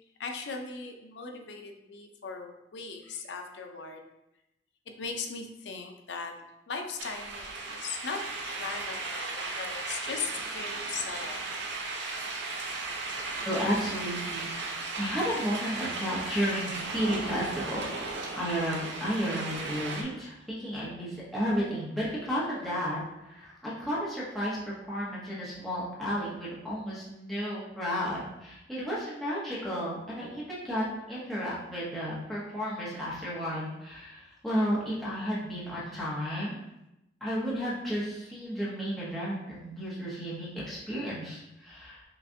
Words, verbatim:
actually motivated me for weeks afterward. It makes me think that lifestyle is not random, but it's just really silent. Oh, absolutely. I had a moment like that during the city festival. I arrived, I arrived late, thinking I missed everything, but because of that, I caught a surprise performance in a small alley with almost no crowd. It was magical, and I even got interact with the performers afterward. Well, if I had been on time, I would have just seen the main event and missed this unique experience.